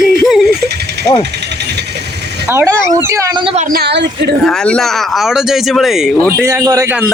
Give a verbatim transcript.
അവിടെ ഊട്ടി വേണമെന്ന് പറഞ്ഞ ആള് നിൽക്കുന്നു. അല്ല, അവിടെ ചോദിച്ചപ്പോഴേ ഊട്ടി ഞാൻ കൊറേ കണ്ട